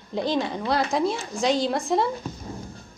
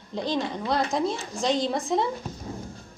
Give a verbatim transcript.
لقينا انواع تانية زي مثلا